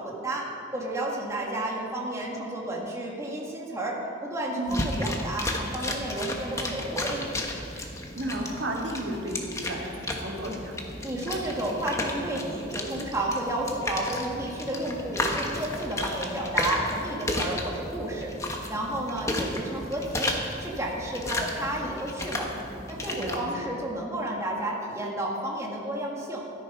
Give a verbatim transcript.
混搭，或者邀请大家用方言创作短剧、配音新词儿，不断去丰富表达，方言内容更多的有活力。那跨地域对比呢？你说这种跨地域对比，就通常会邀请到不同地区的用户用各自的方言表达同一个词儿或者故事，然后呢解读成合集，去展示它的差异和趣味。那这种方式就能够让大家体验到方言的多样性，